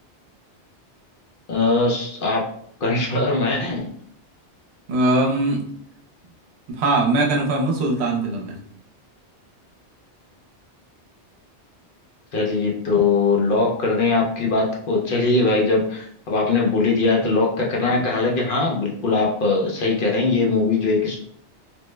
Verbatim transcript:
अ, आप कंफर्म है? अम्म हाँ, मैं कंफर्म हूँ, सुल्तान फिल्म है। चलिए तो लॉक कर दें आपकी बात को। चलिए भाई, जब अब आपने बोल ही दिया है तो लॉक का करना है। हालांकि हाँ, बिल्कुल आप अ, सही कह रहे हैं, ये मूवी जो है कि